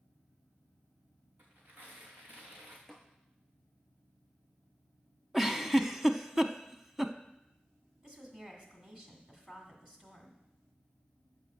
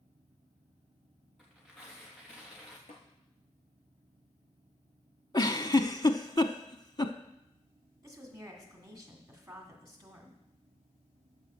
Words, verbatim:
This was mere exclamation, the froth of the storm.